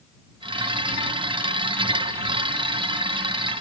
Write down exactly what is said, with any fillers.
(no speech)